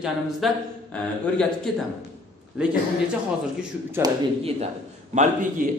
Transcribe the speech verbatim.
O'tganimizda o'rgatib ketaman. Lekin ungacha hozirgi shu uchala belgi yetadi. Malpigi